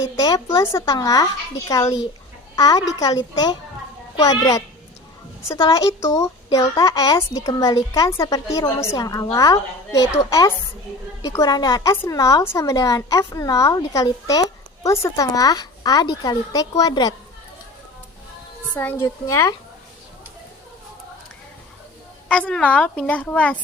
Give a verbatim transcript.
T plus setengah dikali A dikali T kuadrat. Setelah itu, delta S dikembalikan seperti rumus yang awal, yaitu S dikurang dengan S nol sama dengan F nol dikali T plus setengah A dikali T kuadrat. Selanjutnya, S nol pindah ruas.